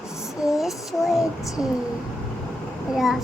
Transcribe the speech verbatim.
শেষ হয়েছে।